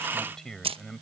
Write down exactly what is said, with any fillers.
not tears. And then